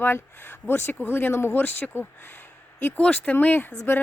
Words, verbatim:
Борщик у глиняному горщику. І кошти ми зберемо.